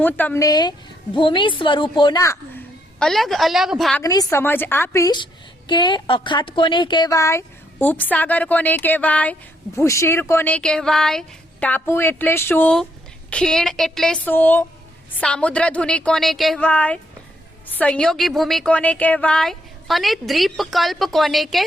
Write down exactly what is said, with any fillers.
હું તમને ભૂમિ સ્વરૂપોના અલગ અલગ ભાગની સમજ આપીશ કે અખાત કોને કહેવાય, ઉપસાગર કોને કહેવાય, ભૂશીર કોને કહેવાય, ટાપુ એટલે શું, ખીણ એટલે શું, સામુદ્રધુની કોને કહેવાય, સંયોગી ભૂમિ કોને કહેવાય અને દ્વીપકલ્પ કોને કહેવાય।